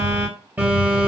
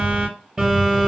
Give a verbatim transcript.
(no speech)